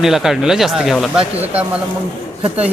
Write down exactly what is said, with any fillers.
काढणीला जास्त घ्यावं लागतं. बाकीचं कामाला मग खत